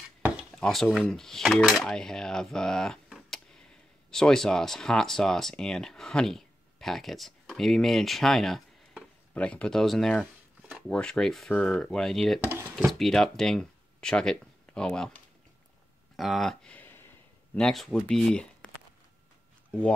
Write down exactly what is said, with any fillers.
Also in here I have uh, soy sauce, hot sauce, and honey packets. Maybe made in China, but I can put those in there. Works great for when I need it. Gets beat up, ding, chuck it. Oh well. Uh, next would be water.